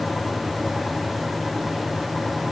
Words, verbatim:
(no speech)